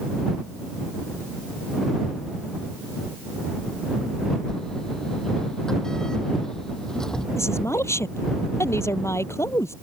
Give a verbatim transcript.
This is my ship, and these are my clothes.